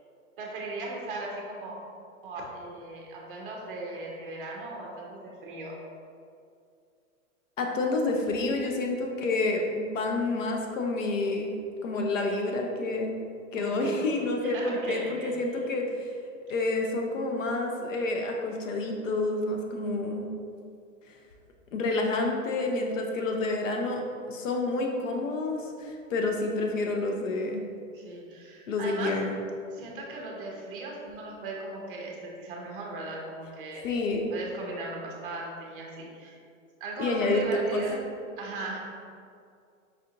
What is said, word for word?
¿Preferirías usar así como, como, eh, atuendos de, de verano o atuendos de frío? Atuendos de frío, yo siento que van más con mi, como la vibra que, que doy, no sé por qué, porque Ok. siento que eh, son como más eh, acolchaditos, más como relajante, mientras que los de verano son muy cómodos, pero sí prefiero los de Sí. los de Además, invierno. siento que los de fríos uno los puede como que estetizar mejor, ¿verdad? Como que Sí, puedes combinarlos bastante y así. y Algo muy añadir divertido. tapas. Ajá.